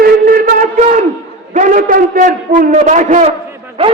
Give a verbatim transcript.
নির্বাচন গণতন্ত্রের পূর্ণ বাসক।